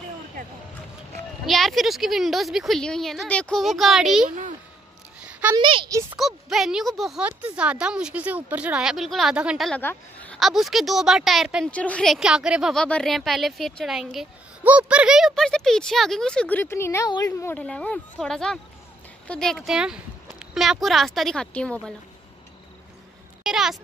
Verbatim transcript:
यार फिर उसकी विंडोज भी खुली हुई है ना। तो देखो वो गाड़ी, हमने इसको वेन्यू को बहुत ज़्यादा मुश्किल से ऊपर चढ़ाया, बिल्कुल आधा घंटा लगा। अब उसके दो बार टायर पंचर हो रहे हैं, क्या करें, हवा भर रहे हैं, पहले फिर चढ़ाएंगे। वो ऊपर गई, ऊपर से पीछे आ गई, उसकी ग्रिप नहीं ना, ओल्ड मॉडल है वो थोड़ा सा। तो देखते हैं, मैं आपको रास्ता दिखाती हूँ वो वाला। ये रास्ता